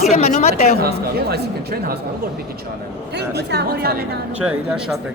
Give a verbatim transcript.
Սիրեմ մնում է տեղում։ Եվ այսինքն չեն հասկանում, որ պիտի չանեն։ Չէ, իրար շատ է